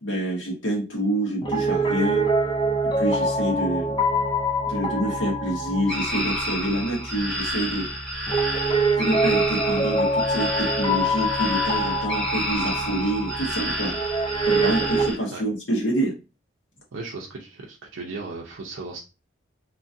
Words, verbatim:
ben, j'éteins tout, je ne touche à rien. Et puis j'essaie de, de, de me faire plaisir, j'essaie d'observer la nature, j'essaie de, de ne pas être dépendant de toutes ces technologies qui de temps en temps peuvent nous affoler, tout ça quoi. Donc, voilà un peu ce, Ouais. ce que je veux dire. Ouais, je vois ce que tu, ce que tu veux dire. Il faut savoir